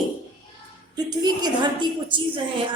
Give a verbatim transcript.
पृथ्वी की धरती को चीर रहे हैं।